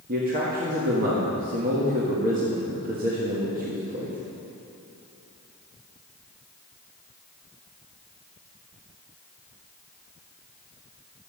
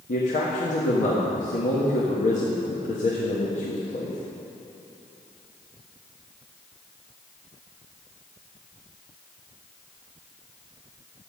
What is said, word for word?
The attractions of the moment seem only to have arisen from the position in which she was placed.